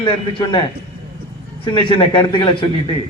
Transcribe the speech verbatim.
இருந்து சொன்ன சின்ன சின்ன கருத்துக்களை சொல்லிட்டு